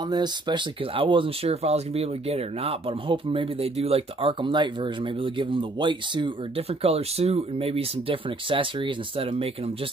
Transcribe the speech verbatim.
on this, especially because I wasn't sure if I was going to be able to get it or not, but I'm hoping maybe they do like the Arkham Knight version. Maybe they'll give him the white suit or a different color suit and maybe some different accessories instead of making him just